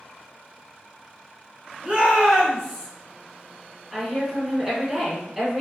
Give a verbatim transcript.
I hear from him every day, every